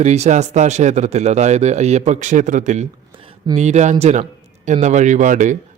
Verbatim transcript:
ശ്രീശാസ്താ ക്ഷേത്രത്തിൽ, അതായത് അയ്യപ്പ ക്ഷേത്രത്തിൽ നീരാഞ്ജനം എന്ന വഴിപാട്